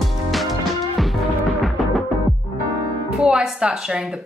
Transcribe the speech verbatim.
Before I start sharing the